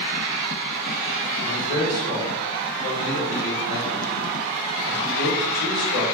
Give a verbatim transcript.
It is very strong. Don't leave it to be a It's too strong.